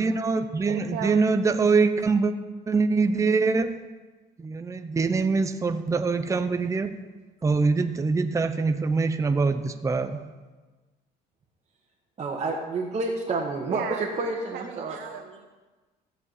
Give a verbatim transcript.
do you know do you, do you know the oil company there? Do you know the name is for the oil company there? Oh, you did you did have any information about this, but oh, I, you glitched on me. What was your question? I'm sorry.